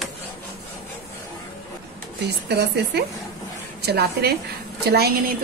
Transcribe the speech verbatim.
तो इस तरह से इसे चलाते रहे, चलाएंगे नहीं तो